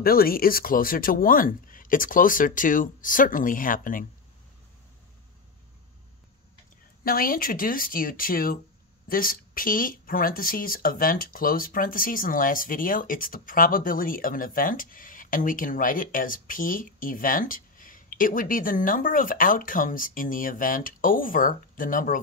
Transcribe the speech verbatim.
probability is closer to one. It's closer to certainly happening. Now, I introduced you to this P parentheses event close parentheses in the last video. It's the probability of an event, and we can write it as P event. It would be the number of outcomes in the event over the number of